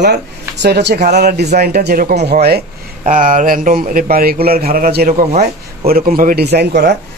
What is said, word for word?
Colour. So এটা হচ্ছে ঘাড়ার ডিজাইনটা যেরকম হয় র্যান্ডম বা রেগুলার ঘাড়ারা যেরকম হয় ওইরকম ভাবে ডিজাইন করা।